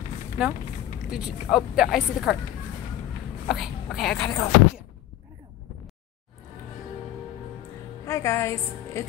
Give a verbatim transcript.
No? Did you? Oh, there, I see the cart. Okay, okay, I gotta go. Gotta go. Hi guys, it's